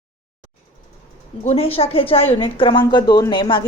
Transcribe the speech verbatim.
गुन्हे शाखेच्या युनिट क्रमांक दोनने मागील